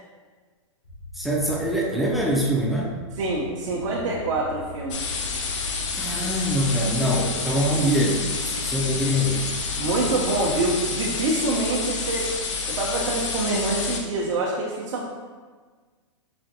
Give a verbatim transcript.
Sensa... Ele, ele é velho esse filme, né? Sim, cinquenta e quatro o filme. Caramba, cara. Não, então eu não vi ele. Se eu deveria ver. Muito bom, viu? Dificilmente você. Eu tava conversando isso com minha irmã esses dias. Eu acho que é difícil